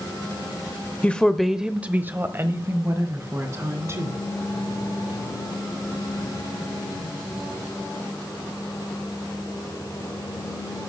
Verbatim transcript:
He forbade him to be taught anything whatever for a time, too.